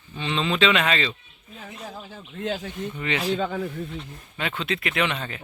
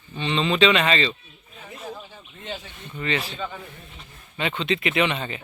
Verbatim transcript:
নুমুতেও নাহাগেও ঘূৰি আছে কি ঘূৰি আছে মানে খুঁটিত কেতিয়াও নাহাগে